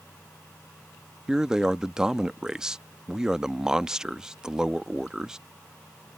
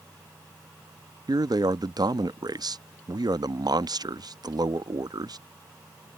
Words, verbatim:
Here they are the dominant race. We are the monsters, the lower orders.